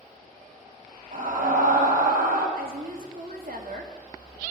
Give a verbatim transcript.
As musical as ever.